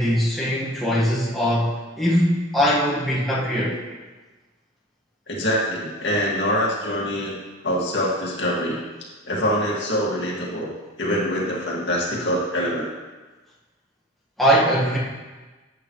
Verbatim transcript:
the same choices or if I would be happier. Exactly. And Nora's journey of self discovery, I found it so relatable, even with the fantastical element. I agree.